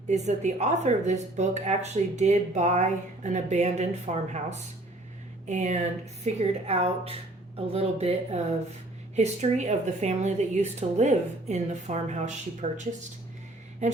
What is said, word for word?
is that the author of this book actually did buy an abandoned farmhouse and figured out a little bit of history of the family that used to live in the farmhouse she purchased.